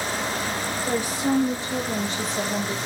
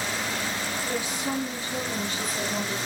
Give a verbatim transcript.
There's so many children, she said one day.